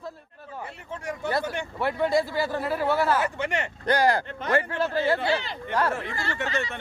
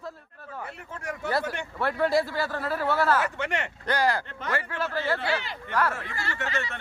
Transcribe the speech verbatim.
White field S B ಹತ್ರ ನಡೀರಿ ಹೋಗೋಣ. ವೈಟ್ ಫೀಲ್ಡ್ ಹತ್ರ